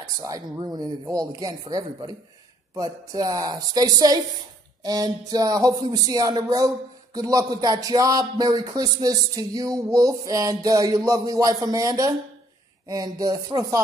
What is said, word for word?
backside and ruining it all again for everybody. But uh, stay safe, and uh, hopefully we'll see you on the road. Good luck with that job. Merry Christmas to you, Wolf, and uh, your lovely wife, Amanda. And uh, throw thoughts.